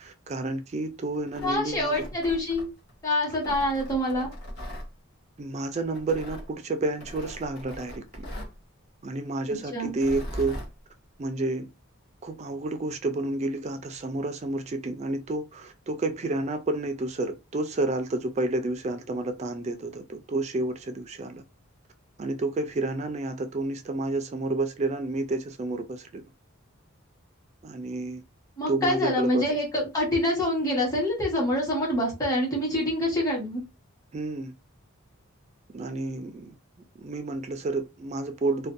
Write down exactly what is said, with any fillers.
कारण की तो आहे ना का नेहमी माझा शेवटच्या दिवशी? का असा ताण आला तुम्हाला? माझा नंबर आहे ना पुढच्या बेंचवरच लागला डायरेक्टली आणि माझ्यासाठी अच्छा. ते एक अ, म्हणजे खूप अवघड गोष्ट बनून गेली का आता समोरासमोर चीटिंग आणि तो तो काही फिराना पण नाही तो सर. तोच सर आला जो पहिल्या दिवशी आला मला ताण देत होता तो. तो शेवटच्या दिवशी आला आणि तो काही फिराना नाही. आता तो नुसता माझ्यासमोर बसलेला आणि मी त्याच्यासमोर बसलेलो. आणि मग तो काय झालं? माझ्याकडे म्हणजे बघत हे क कठीणच होऊन गेलं असेल ना, ते समोरासमोर बसताय आणि तुम्ही चीटिंग कशी करणार? हं. आणि मी म्हटलं, "सर माझं पोट दुखतंय."